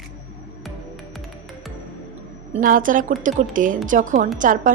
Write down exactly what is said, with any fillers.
নাড়াচাড়া করতে করতে যখন চারপাশ